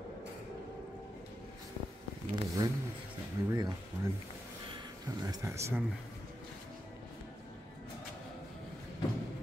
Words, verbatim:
Another wren, is that a real wren? I don't know if that's um